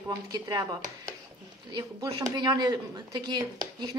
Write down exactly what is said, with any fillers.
Вам такі треба. Бо шампіньони такі, їх